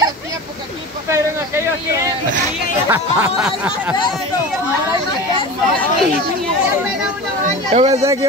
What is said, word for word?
tiempo que aquí, pero en aquellos tiempos. Yo pensé que